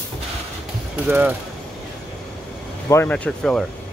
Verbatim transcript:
to the volumetric filler.